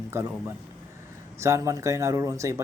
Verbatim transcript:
kalooban. Saan man kayo naroon sa iba't